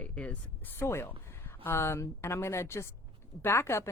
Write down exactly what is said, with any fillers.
is soil. Um, and I'm going to just back up